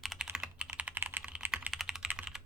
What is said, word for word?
(no speech)